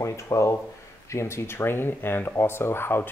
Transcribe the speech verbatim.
twenty twelve G M C Terrain, and also how to